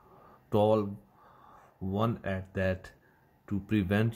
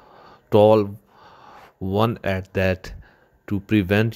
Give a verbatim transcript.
tall one at that, to prevent